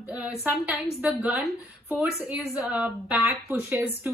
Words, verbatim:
uh, sometimes the gun force is uh, back pushes to